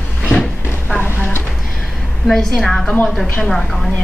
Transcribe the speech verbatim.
係係啦，咪先啊！咁我對 camera 講嘢